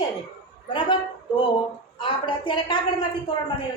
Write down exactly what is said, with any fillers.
બરાબર. તો આપણે અત્યારે કાગળમાંથી તોરણ બનાવ્યું.